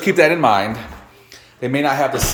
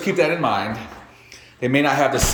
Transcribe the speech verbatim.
keep that in mind. They may not have the